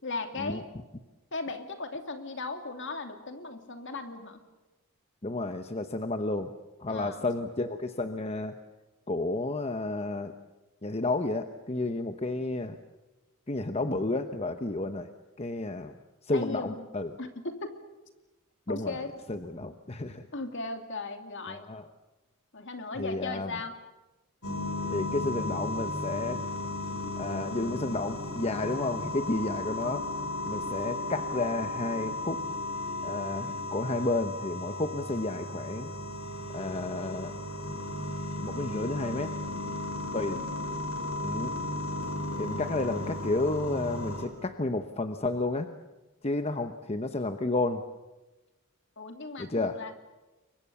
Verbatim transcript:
Là cái cái bản chất là cái sân thi đấu của nó là được tính bằng sân đá banh luôn hả? Đúng rồi, sẽ là sân đá banh luôn, hoặc là À, sân trên một cái sân à, của à, nhà thi đấu vậy đó, cứ như, như một cái cái nhà thi đấu bự á, nó gọi là cái gì anh này, cái à, sân vận stadium. động. Ừ, đúng Ok. rồi, sân vận động. Ok ok, rồi. Đó. Rồi sao nữa, giờ thì chơi à, sao? thì cái sân vận động mình sẽ à, dùng cái sân động dài đúng không, thì cái chiều dài của nó mình sẽ cắt ra hai khúc à, của hai bên, thì mỗi khúc nó sẽ dài khoảng à, một mét rưỡi đến hai mét tùy. Ừ. Thì mình cắt ở đây là mình cắt kiểu à, mình sẽ cắt nguyên một phần sân luôn á, chứ nó không thì nó sẽ làm cái goal, Ủa nhưng được mà chưa? thường là